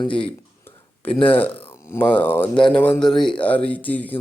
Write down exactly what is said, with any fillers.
ചെയ്യും. പിന്നെ ധനമന്ത്രി അറിയിച്ചിരിക്കുന്നു